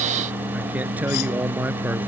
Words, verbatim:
I can't tell you all my parts.